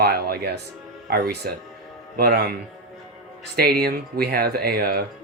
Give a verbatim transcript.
file, I guess. I reset. But, um, Stadium, we have a, uh,